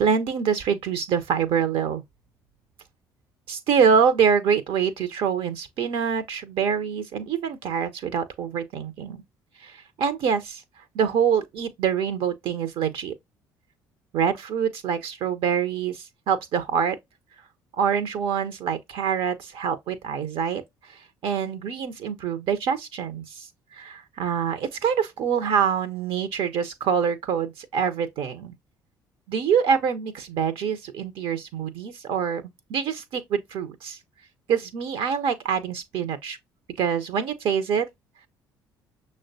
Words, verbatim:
Blending does reduce the fiber a little. Still, they're a great way to throw in spinach, berries, and even carrots without overthinking. And yes, the whole eat the rainbow thing is legit. Red fruits like strawberries helps the heart, orange ones like carrots help with eyesight, and greens improve digestions. Uh, it's kind of cool how nature just color codes everything. Do you ever mix veggies into your smoothies or do you just stick with fruits? Because me, I like adding spinach because when you taste it,